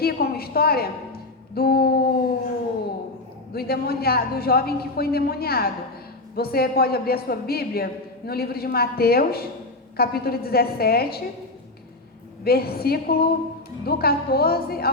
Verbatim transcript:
aqui como história do, do, endemoniado, do jovem que foi endemoniado. Você pode abrir a sua Bíblia no livro de Mateus, capítulo dezessete, versículo do quatorze ao